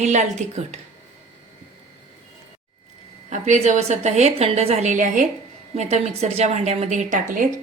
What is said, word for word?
लाल तिखट. आपले जवस आता हे थंड झालेले आहेत. मी आता मिक्सरच्या भांड्यामध्ये हे टाकलेत.